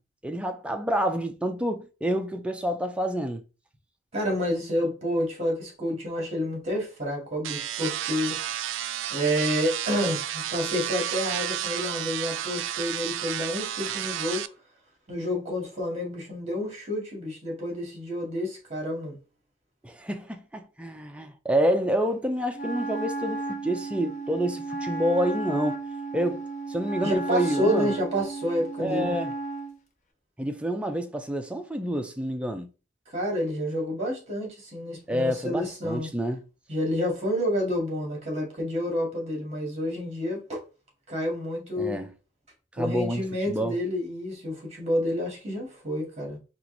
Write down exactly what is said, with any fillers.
ele já tá bravo de tanto erro que o pessoal tá fazendo. Cara, mas eu, pô, vou te falar que esse Coutinho eu achei ele muito fraco, ó, bicho, porque é, passei foi até errado com ele uma vez, eu apostei nele pra ele dar um chute no gol. No jogo contra o Flamengo, o bicho não deu um chute, bicho, depois desse dia desse cara, mano. É, eu também acho que ele não joga esse todo, esse, todo esse futebol aí, não. Eu, se eu não me engano, já ele passou, foi uma... né? Já passou a época é... dele. Ele foi uma vez pra seleção ou foi duas, se não me engano? Cara, ele já jogou bastante, assim, na é, foi seleção. Bastante, né? Já, ele já foi um jogador bom naquela época de Europa dele, mas hoje em dia caiu muito é, o rendimento dele e isso, e o futebol dele acho que já foi, cara.